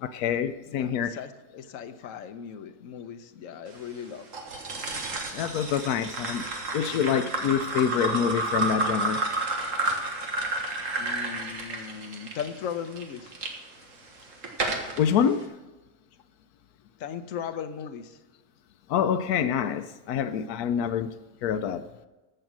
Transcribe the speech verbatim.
Okay, same Yeah, here. sci- sci-fi mu- movies. Yeah, I really love. That's, that's, that's nice. Um, what's your like your favorite movie from that genre? Mm, time travel movies. Which one? Time travel movies. Oh, okay, nice. I haven't I've never heard of that.